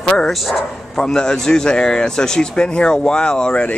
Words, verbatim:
First from the Azusa area, so she's been here a while already.